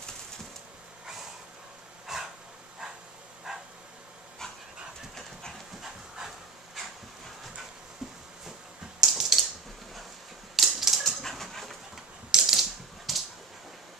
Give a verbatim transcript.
(no speech)